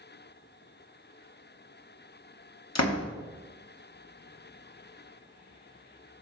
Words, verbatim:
(no speech)